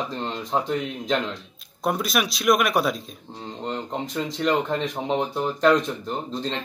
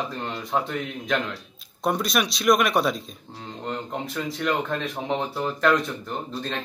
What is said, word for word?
সাতই জানুয়ারি। কম্পিটিশন ছিল ওখানে ক তারিখে? কম্পিটিশন ছিল ওখানে সম্ভবত তেরো চোদ্দো দুদিন।